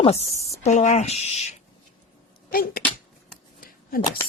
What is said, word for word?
a splash pink and a